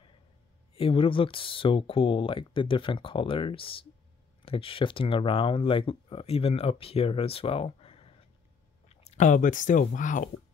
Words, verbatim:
it would have looked so cool, like the different colors like shifting around, like even up here as well. Uh, but still, wow,